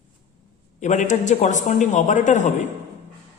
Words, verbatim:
এবার এটার যে করসপন্ডিং অপারেটর হবে